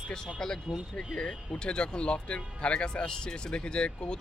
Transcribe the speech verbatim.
আজকে সকালে ঘুম থেকে উঠে যখন লফটের ধারে কাছে আসছি, এসে দেখি যে কবুতর